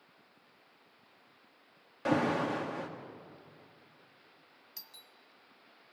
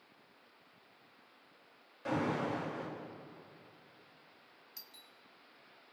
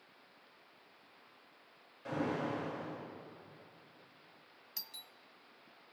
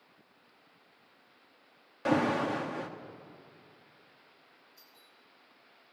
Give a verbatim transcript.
(no speech)